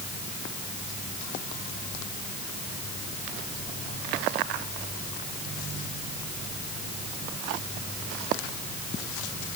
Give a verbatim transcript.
(no speech)